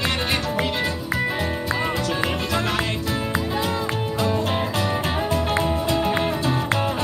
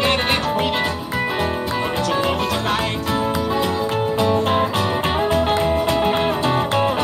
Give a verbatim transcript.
(no speech)